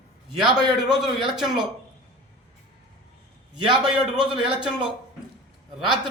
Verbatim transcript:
యాభై ఏడు రోజులు ఎలక్షన్లో యాభై ఏడు రోజుల ఎలక్షన్లో రాత్రి